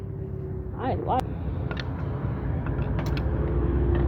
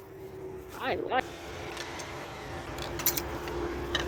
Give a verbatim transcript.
I like